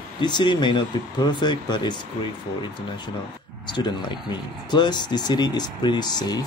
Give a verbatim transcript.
This city may not be perfect, but it's great for international students like me. Plus, the city is pretty safe.